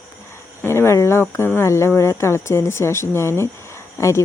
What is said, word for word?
അങ്ങനെ വെള്ളമൊക്കെ നല്ലപോലെ തിളച്ചതിന് ശേഷം ഞാൻ അരി